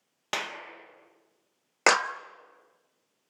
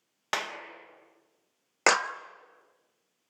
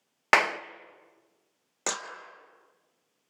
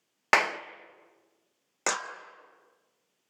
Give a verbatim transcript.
(no speech)